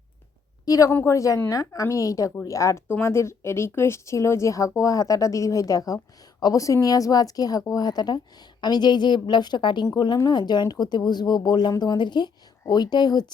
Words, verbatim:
কীরকম করে জানি না, আমি এইটা করি। আর তোমাদের রিকোয়েস্ট ছিল যে হাকোয়া হাতাটা দিদিভাই দেখাও, অবশ্যই নিয়ে আসবো আজকে হাকোয়া হাতাটা। আমি যেই যে ব্লাউজটা কাটিং করলাম না, জয়েন্ট করতে বসবো বললাম তোমাদেরকে, ওইটাই হচ্ছে